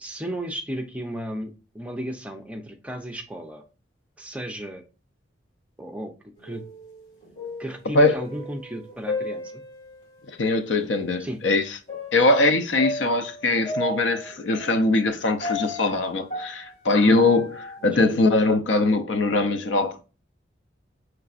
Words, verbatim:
Se não existir aqui uma, uma ligação entre casa e escola que seja, ou que, que, que retire algum conteúdo para a criança. Sim, eu estou a entender. Sim. É isso. Eu, é isso, é isso. Eu acho que é, se não houver esse, essa ligação que seja saudável. Pá, eu até te vou dar um bocado o meu panorama geral